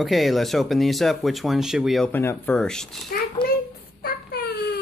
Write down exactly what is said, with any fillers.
Okay, let's open these up. Which one should we open up first?